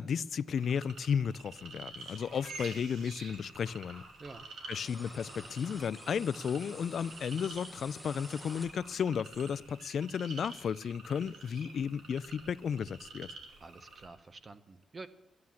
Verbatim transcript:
disziplinären Team getroffen werden, also oft bei regelmäßigen Besprechungen. Ja. Verschiedene Perspektiven werden einbezogen und am Ende sorgt transparente Kommunikation dafür, dass Patientinnen nachvollziehen können, wie eben ihr Feedback umgesetzt wird. Alles klar, verstanden. Jo,